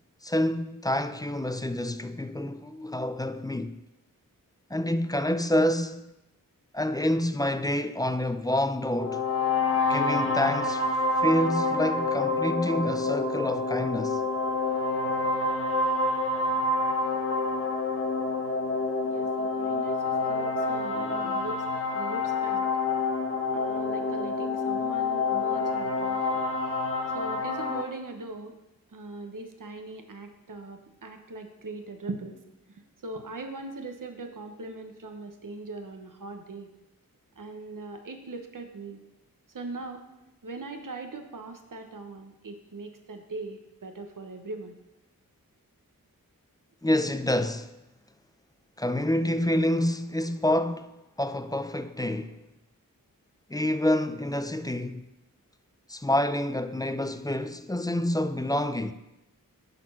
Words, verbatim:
send thank you messages to people who have helped me, and it connects us and ends my day on a warm note. Giving thanks feels like completing a circle of kindness. Yes, the kindness is the somehow lifts moods and uh, like uh, letting someone emerge out of. So it is a holding a door. Uh, these tiny act uh, act like great ripples. So I once received a compliment from a stranger on a hot day, and uh, it lifted me. So now, when I try to pass that on, it makes the day better for everyone. Yes, it does. Community feelings is part of a perfect day. Even in a city, smiling at neighbors builds a sense of belonging.